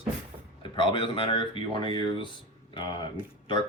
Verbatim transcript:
It probably doesn't matter if you want to use uh, dark